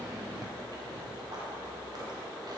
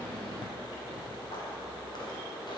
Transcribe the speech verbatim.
(no speech)